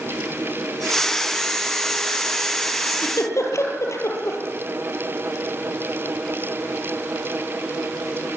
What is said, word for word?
(no speech)